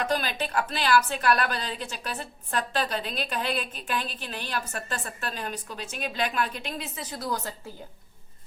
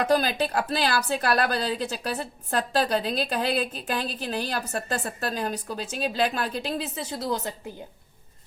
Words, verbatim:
Automatic अपने आप से काला बाजारी के चक्कर से सत्तर कर देंगे, कहेंगे कि कहेंगे कि नहीं आप सत्तर सत्तर में हम इसको बेचेंगे। ब्लैक मार्केटिंग भी इससे शुरू हो सकती है।